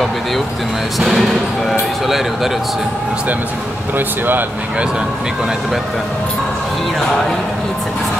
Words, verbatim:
pidi juhtima ja siis tegid isoleerivad harjutusi, siis teeme siin trossi vahel mingi asja, Miku näitab ette. Hiina iidsetes